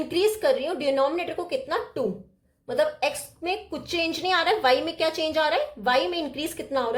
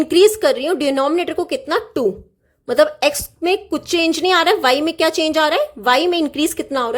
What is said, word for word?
increase कर रही हूं डिनोमिनेटर को कितना, टू, मतलब x में कुछ चेंज नहीं आ रहा है, y में क्या चेंज आ रहा है, y में इंक्रीज कितना हो रहा है